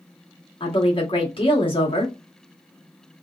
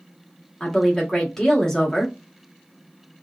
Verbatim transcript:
I believe a great deal is over.